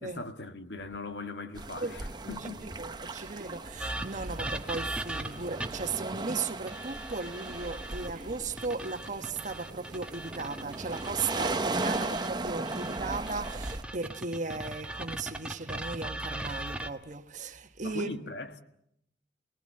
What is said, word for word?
È sì. stato terribile, non lo voglio mai più fare. Ci credo, ci credo. No, no, vabbè, poi figura, cioè secondo me soprattutto a luglio e agosto la costa va proprio evitata, cioè la costa italiana va proprio evitata perché è, come si dice da noi, è un carnaio proprio. Ma poi il E prezzo?